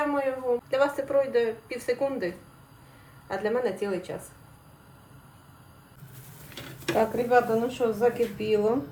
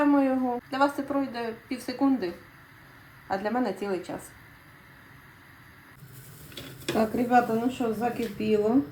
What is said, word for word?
його. Для вас це пройде пів секунди, а для мене цілий час. Так, ребята, ну що, закипіло.